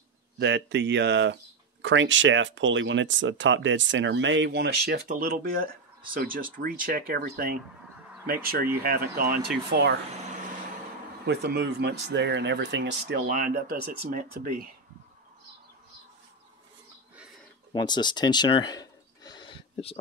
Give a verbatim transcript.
that the uh, crankshaft pulley, when it's a top dead center, may want to shift a little bit. So just recheck everything. Make sure you haven't gone too far with the movements there and everything is still lined up as it's meant to be. Once this tensioner is